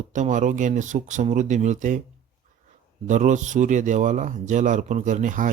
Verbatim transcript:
उत्तम आरोग्य आणि सुख समृद्धी मिळते. दररोज सूर्यदेवाला जल अर्पण करणे हा